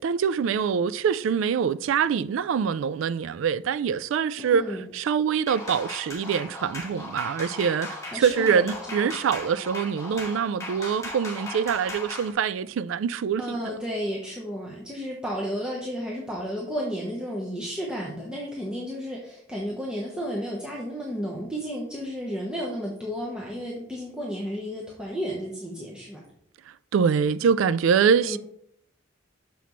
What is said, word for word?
但就是没有确实没有家里那么浓的年味，但也算是嗯。稍微地保持一点传统吧。而且啊，确实人是吗？人少的时候，你弄那么多，后面接下来这个剩饭也挺难处理嗯，的。对，也吃不完。就是保留了这个还是保留了过年的这种仪式感的，但是肯定就是感觉过年的氛围没有家里那么浓，毕竟就是人没有那么多嘛，因为毕竟过年还是一个团圆的季节，是吧？对，就感觉西嗯。